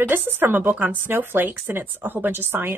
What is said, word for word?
This is from a book on snowflakes, and it's a whole bunch of science.